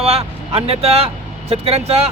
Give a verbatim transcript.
अन्यथा शेतकऱ्यांचा